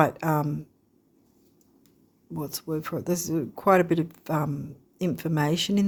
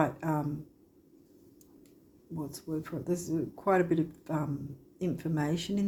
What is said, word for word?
But, um, what's the word for it? There's quite a bit of um, information in